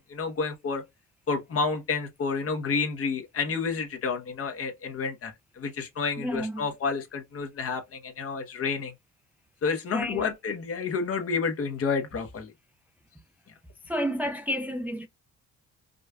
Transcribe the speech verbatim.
you know going for for mountains, for you know greenery, and you visit it on, you know in, in winter, which is snowing into a Yeah. snowfall is continuously happening, and you know it's raining, so it's not Right. worth it. Yeah, you will not be able to enjoy it properly. Yeah. So in such cases, we